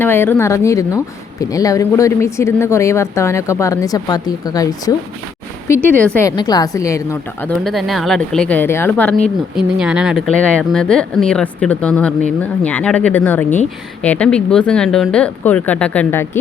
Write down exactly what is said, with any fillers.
വയറ് നിറഞ്ഞിരുന്നു. പിന്നെ എല്ലാവരും കൂടെ ഒരുമിച്ചിരുന്ന് കുറേ വർത്തമാനമൊക്കെ പറഞ്ഞ് ചപ്പാത്തിയൊക്കെ കഴിച്ചു. പിറ്റേ ദിവസം ഏട്ടന് ക്ലാസ്സിലായിരുന്നു കേട്ടോ. അതുകൊണ്ട് തന്നെ ആൾ അടുക്കളയിൽ കയറി. ആൾ പറഞ്ഞിരുന്നു ഇന്ന് ഞാനാണ് അടുക്കളയിൽ കയറുന്നത്, നീ റെസ്റ്റ് എടുത്തോ എന്ന് പറഞ്ഞിരുന്നു. ഞാനവിടെ കിടന്ന് ഉറങ്ങി. ഏട്ടൻ ബിഗ് ബോസും കണ്ടുകൊണ്ട് കൊഴുക്കട്ടൊക്കെ ഉണ്ടാക്കി.